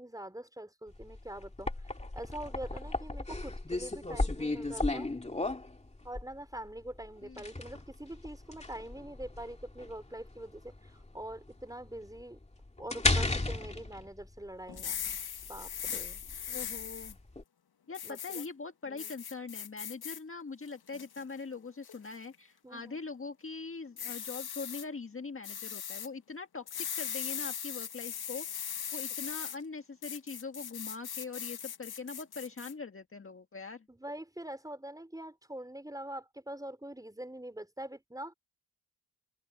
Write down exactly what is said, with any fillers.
ज़्यादा स्ट्रेसफुल थी, मैं क्या बताऊँ। ऐसा हो गया था ना कि मेरे को खुद के लिए भी टाइम नहीं मिल रहा था और ना मैं फैमिली को टाइम दे पा रही थी, मतलब किसी भी चीज़ को मैं टाइम ही नहीं दे पा रही थी अपनी वर्क लाइफ की वजह से। और इतना बिजी, और ऊपर से मेरी मैनेजर से लड़ाइयाँ, बाप रे। यार पता है ये बहुत बड़ा ही कंसर्न है। मैनेजर ना, मुझे लगता है जितना मैंने लोगों से सुना है, आधे लोगों की जॉब छोड़ने का रीज़न ही मैनेजर होता है। वो इतना टॉक्सिक कर देंगे ना आपकी वर्क लाइफ को, वो इतना अननेसेसरी चीज़ों को घुमा के और ये सब करके ना बहुत परेशान कर देते हैं लोगों को यार। वही फिर ऐसा होता है ना कि यार छोड़ने के अलावा आपके पास और कोई रीज़न ही नहीं बचता है। अब इतना